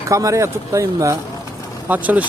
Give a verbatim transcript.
Kameraya tutayım be. Açılış.